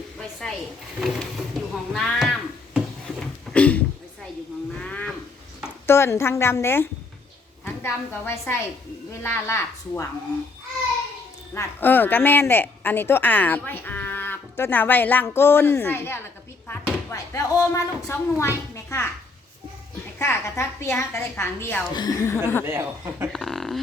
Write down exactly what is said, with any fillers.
ไว้ใส่อยู่ห้องน้ำไว้ใส่อยู่ห้องน้ำต้นทางดำเด้ทางดำก็ไว้ใส่เวลาลาดสวมลาดเออก็แม่นแหละอันนี้ตัวอาบไว้อาบตัวหนาไว้ล้างก้นใส่แล้วแล้วก็ปิดพัดไว้แต่โอมาลูกสองหน่วยแม่ค่ะแม่ค่ะกระทักเปียกก็ได้ขางเดียว